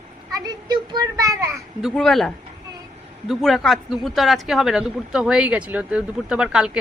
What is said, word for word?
দুপুরবেলা দুপুরবেলা দুপুর দুপুর তো আর আজকে হবে না, দুপুর তো হয়েই গেছিল, দুপুর তো আবার কালকে